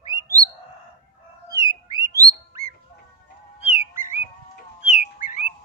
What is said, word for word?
(no speech)